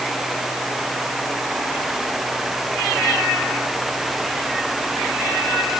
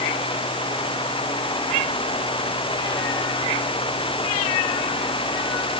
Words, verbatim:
(no speech)